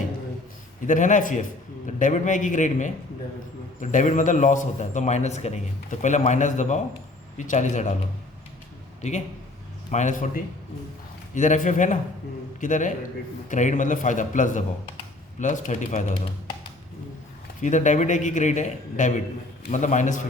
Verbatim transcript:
इधर है ना एफ ई एफ, तो डेबिट में है कि क्रेडिट में? डेबिट में। तो डेबिट मतलब लॉस होता है, तो माइनस करेंगे। तो पहले माइनस दबाओ, फिर चालीस हटा लो, ठीक है, माइनस फोर्टी। इधर एफ एफ है ना, किधर है? क्रेडिट मतलब फ़ायदा, प्लस दबाओ, प्लस थर्टी फायदा दो। फिर इधर डेबिट है कि क्रेडिट है? डेबिट मतलब माइनस